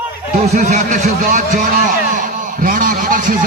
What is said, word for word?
दूसरे से आते शहजाद जोड़ा राणा कमल